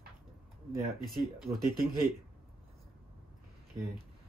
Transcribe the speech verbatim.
Yeah, you see rotating head. Okay.